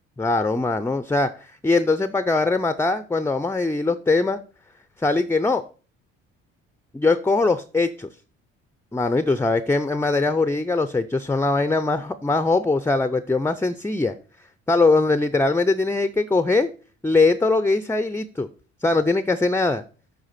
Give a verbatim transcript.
Claro, mano. O sea, y entonces para acabar de rematar, cuando vamos a dividir los temas, sale que no, yo escojo los hechos. Mano, y tú sabes que en, en materia jurídica los hechos son la vaina más, más opo, o sea, la cuestión más sencilla. O sea, lo, donde literalmente tienes es que coger, leer todo lo que dice ahí y listo. O sea, no tienes que hacer nada.